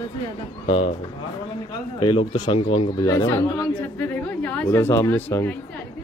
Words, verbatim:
हाँ, कई लोग तो शंख वंख बजा रहे हैं उधर सामने शंख।